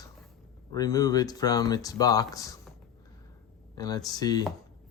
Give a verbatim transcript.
remove it from its box and let's see